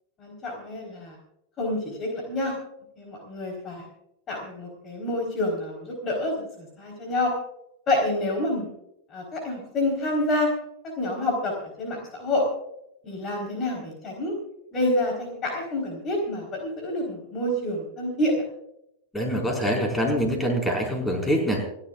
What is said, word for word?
Quan trọng ấy là không chỉ trích lẫn nhau, thì mọi người phải tạo được một cái môi trường nào giúp đỡ rồi sửa sai cho nhau. Vậy nếu mà, ờ, các em học sinh tham gia các nhóm học tập ở trên mạng xã hội thì làm thế nào để tránh gây ra tranh cãi không cần thiết mà vẫn giữ được một môi trường thân thiện ạ? Để mà có thể là tránh những cái tranh cãi không cần thiết nè,